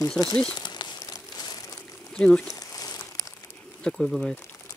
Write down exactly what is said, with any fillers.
Не срослись? Три ножки. Такое бывает.